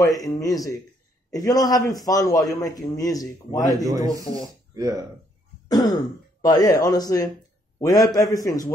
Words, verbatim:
in music. If you're not having fun while you're making music, why do you do it for? Yeah. But yeah, honestly, we hope everything's